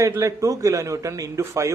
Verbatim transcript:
એટલે two kilonewton into five